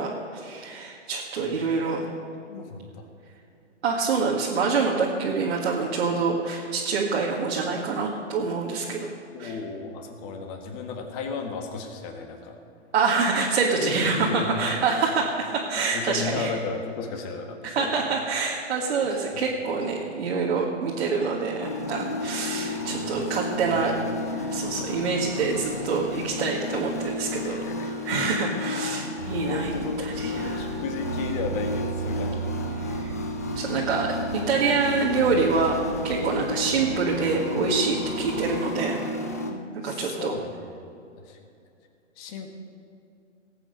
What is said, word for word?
ちょっといろいろ、あ、そうなんです。魔女の宅急便が多分ちょうど地中海の方じゃないかなと思うんですけど。おお、あそこ俺なんか自分の中台湾のあそこしか知らない。なんかあ、千と千尋。確かに。ここしか知らなかった。あ、そうです。結構ね、いろいろ見てるので、ちょっと勝手な、そうそう、イメージでずっと行きたいって思ってるんですけど。いいな、イタリア。食事系ではないけど。そうなんかイタリア料理は結構なんかシンプルで美味しいって聞いてるので、なんかちょっとシン